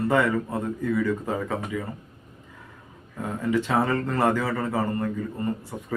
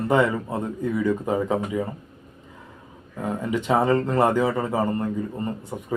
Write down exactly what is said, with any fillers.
എന്തായാലും അത് ഈ വീഡിയോക്ക് താഴെ കമൻറ്റ് ചെയ്യണം. എൻ്റെ ചാനൽ നിങ്ങൾ ആദ്യമായിട്ടാണ് കാണുന്നതെങ്കിൽ ഒന്ന് സബ്സ്ക്രൈബ്